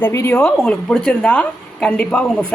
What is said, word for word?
இந்த வீடியோ உங்களுக்கு பிடிச்சிருந்தா கண்டிப்பாக உங்கள்